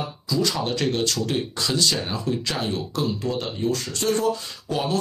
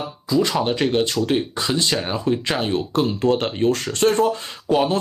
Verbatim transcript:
主场的这个球队很显然会占有更多的优势。所以说广东